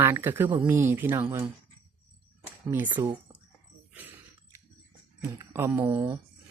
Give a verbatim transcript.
หวานก็คือบักมีพี่น้องเมืองมีซุกออมหมู